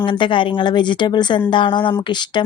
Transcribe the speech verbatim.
അങ്ങനത്തെ കാര്യങ്ങൾ. വെജിറ്റബിൾസ് എന്താണോ നമുക്കിഷ്ടം